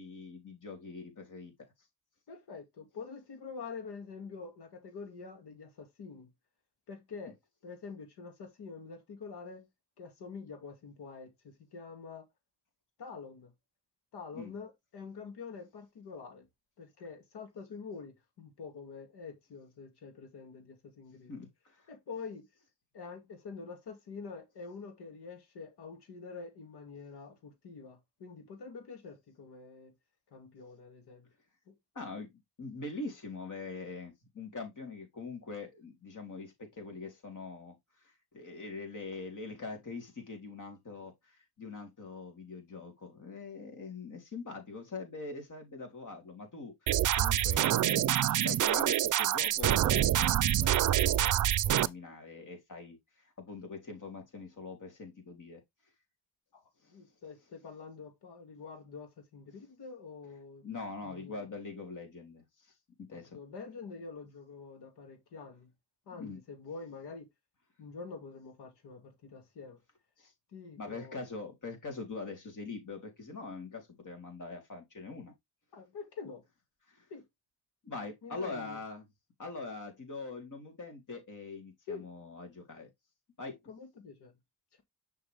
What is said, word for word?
di giochi preferite. Perfetto, potresti provare per esempio la categoria degli assassini, perché per esempio c'è un assassino in particolare che assomiglia quasi un po' a Ezio, si chiama Talon. Talon Mm. è un campione particolare, perché salta sui muri, un po' come Ezio, se c'hai presente di Assassin's Creed. E poi, è an- essendo un assassino, è è uno che riesce a uccidere in maniera furtiva, quindi potrebbe piacerti come campione, ad esempio. Ah, bellissimo avere un campione che comunque, diciamo, rispecchia quelle che sono le, le- le- le caratteristiche di un altro, di un altro videogioco. È, è simpatico, sarebbe, sarebbe da provarlo, ma tu comunque stai giocando a questo gioco o vai a terminare e sai appunto queste informazioni solo per sentito dire? Stai, stai parlando a pa- riguardo Assassin's Creed o No, no, di riguardo a League of Legends, inteso. League of Legends? Io lo gioco da parecchi anni. Anzi, Mm. se vuoi, magari un giorno potremmo farci una partita assieme. Ti Ma per dico, caso, per caso tu adesso sei libero? Perché sennò in caso potremmo andare a farcene una. ah, perché no? Sì, Vai, mi dai, allora, allora ti do il nome utente e sì, iniziamo a giocare. Vai. con molto piacere.